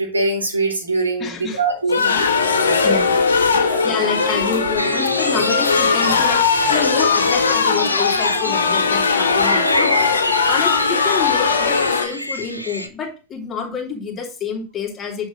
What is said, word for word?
preparing sweets during Diwali. Yeah. Yeah, like I do too. But nowadays we can see like there are more attractive towards outside food rather than uh, homemade food. Uh, like we can make the same food in home, but it's not going to give the same taste as it